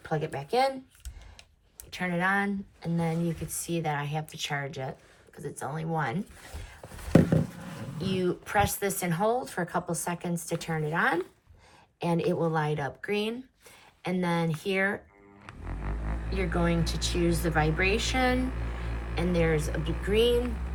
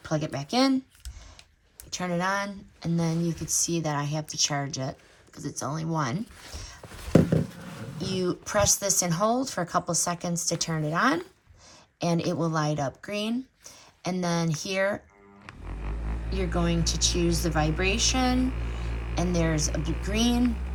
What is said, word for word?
plug it back in, turn it on, and then you could see that I have to charge it because it's only one. You press this and hold for a couple seconds to turn it on, and it will light up green. And then here, you're going to choose the vibration, and there's a green,